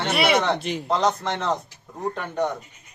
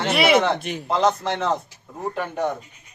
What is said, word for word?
ji plus minus root under